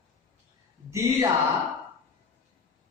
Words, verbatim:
These are